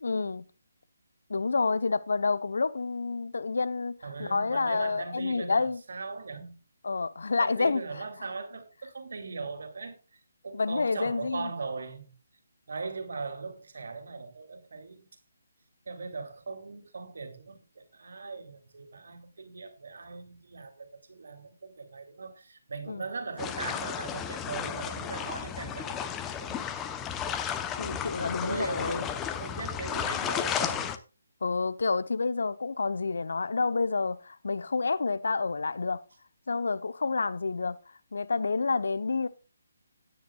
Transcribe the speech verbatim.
Ừm, đúng rồi, thì đập vào đầu cùng lúc, ừm, tự nhiên Ờ, nói bạn này là là Gen "Em Z nghỉ bây giờ làm đây." sao ấy nhỉ? Ờ, lại Gen Z bây Gen giờ làm sao ấy, tôi tôi không thể hiểu được ấy. Cũng vấn có đề chồng Gen có Z. con rồi. Đấy, nhưng mà lúc trẻ thế này là tôi đã thấy nhưng mà bây giờ không không tiền chúng nó không tiền ai, làm gì mà ai có kinh nghiệm rồi ai đi làm được mà chịu làm những công việc này, đúng không? Mình cũng đã Ừm. rất là vất vả Ừ, kiểu, thì bây giờ cũng còn gì để nói đâu, bây giờ mình không ép người ta ở lại được, xong rồi cũng không làm gì được, người ta đến là đến, đi